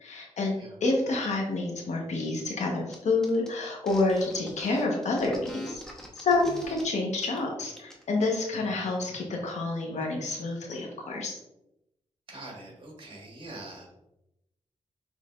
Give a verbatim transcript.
And if the hive needs more bees to gather food or to take care of other bees, some can change jobs. And this kind of helps keep the colony running smoothly, of course. Got it. Okay. Yeah.